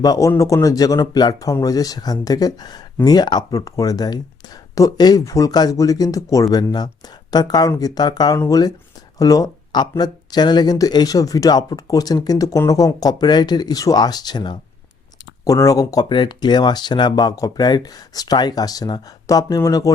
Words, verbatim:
বা অন্য কোনো যে কোনো প্ল্যাটফর্ম রয়েছে সেখান থেকে নিয়ে আপলোড করে দেয়। তো এই ভুল কাজগুলি কিন্তু করবেন না। তার কারণ কি? তার কারণগুলি হলো আপনার চ্যানেলে কিন্তু এইসব ভিডিও আপলোড করছেন কিন্তু কোনো রকম কপিরাইটের ইস্যু আসছে না, কোনো রকম কপিরাইট ক্লেম আসছে না বা কপিরাইট স্ট্রাইক আসছে না। তো আপনি মনে করছেন